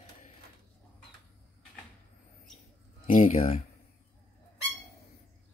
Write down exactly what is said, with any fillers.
Here you go.